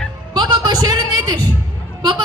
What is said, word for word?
Baba başarı nedir? Baba